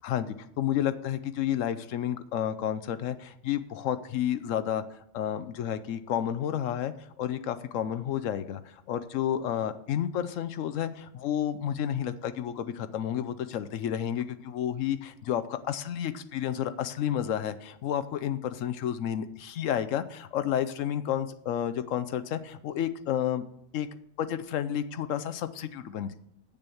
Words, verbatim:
हाँ जी, तो मुझे लगता है कि जो ये लाइव स्ट्रीमिंग अ, कॉन्सर्ट है, ये बहुत ही ज़्यादा अ, जो है कि कॉमन हो रहा है और ये काफ़ी कॉमन हो जाएगा। और जो अ, इन पर्सन शोज़ हैं, वो मुझे नहीं लगता कि वो कभी ख़त्म होंगे, वो तो चलते ही रहेंगे क्योंकि वो ही जो आपका असली एक्सपीरियंस और असली मज़ा है, वो आपको इन पर्सन शोज़ में न ही आएगा। और लाइव स्ट्रीमिंग कॉन्स अ, जो कॉन्सर्ट्स हैं, वो एक अ, एक बजट फ्रेंडली एक छोटा-सा सब्स्टिट्यूट बन